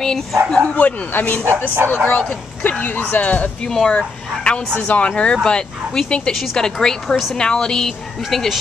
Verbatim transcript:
I mean, who wouldn't? I mean, that this little girl could could use a, a few more ounces on her, but we think that she's got a great personality. We think that she